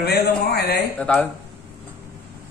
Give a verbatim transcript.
Review luôn món này đi. Từ từ.